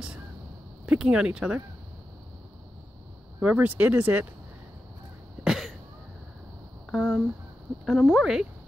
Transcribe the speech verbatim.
picking on each other. Whoever's it is it. um, an amore.